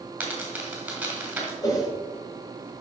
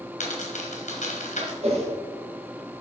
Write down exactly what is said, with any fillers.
(no speech)